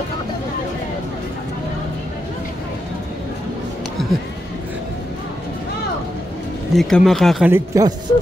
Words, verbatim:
Hindi ka makakaligtas.